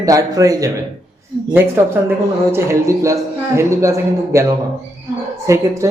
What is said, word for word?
Dark fry যাবে। Next option দেখুন রয়েছে হেলদি প্লাস, হেলদি প্লাসে কিন্তু গেল না, সেই ক্ষেত্রে